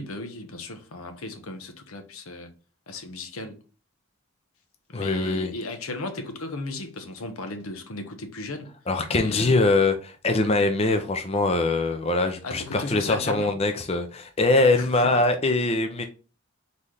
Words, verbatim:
Bah oui, bien sûr. Enfin, après, ils ont quand même ce truc-là, puis c'est assez musical. Oui, oui, Mais oui. et actuellement, t'écoutes quoi comme musique? Parce qu'en soi, on parlait de ce qu'on écoutait plus jeune. Alors Mais Kenji, euh, euh, elle m'a aimé, franchement, euh, voilà, je, ah, je t'écoutes perds tous les toujours. soirs sur Ah, mon ex. euh, elle m'a aimé.